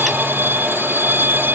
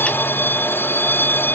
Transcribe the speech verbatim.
(no speech)